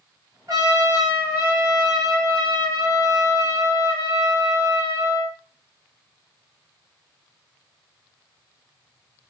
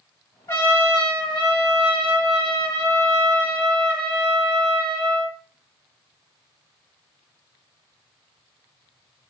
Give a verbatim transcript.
(no speech)